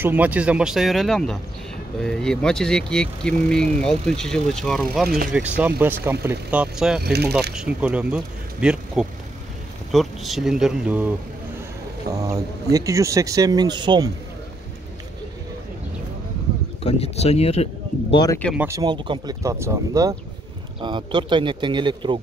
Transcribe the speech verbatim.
Ушул Матизден баштай берели анда. Матиз эки миң алтынчы жылы чыгарылган Өзбекстан Б комплектация кыймылдаткычтын көлөмү бир куб. төрт цилиндрлүү. эки жүз сексен миң сом. Кондиционер бар экен максималдуу комплектациянда. төрт айнектен электро